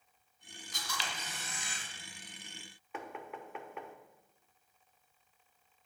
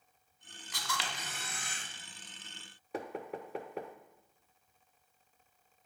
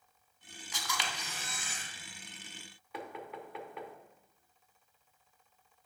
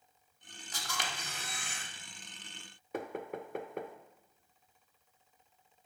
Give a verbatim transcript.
(no speech)